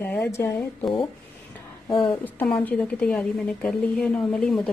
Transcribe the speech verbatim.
जाया जाए। तो उस तमाम चीज़ों की तैयारी मैंने कर ली है। नॉर्मली